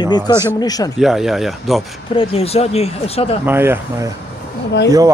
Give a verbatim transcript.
I mi kažemo nišan. Ja, ja, ja, dobro. Prednji i zadnji, e sada? Maja, Maja. Ovaj... I ova